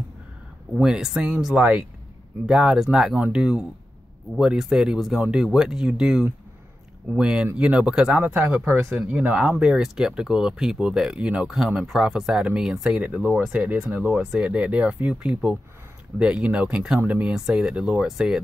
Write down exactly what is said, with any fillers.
when it seems like God is not going to do what he said he was going to do? What do you do when, you know, because I'm the type of person, you know, I'm very skeptical of people that, you know, come and prophesy to me and say that the Lord said this and the Lord said that. There are a few people that, you know, can come to me and say that the Lord said